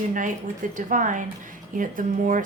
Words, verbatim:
unite with the divine, you know, the more